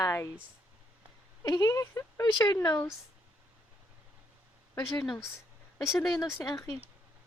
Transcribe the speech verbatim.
Eyes. Where's your nose? Where's your nose? Ay, saan na yung nose ni Aki?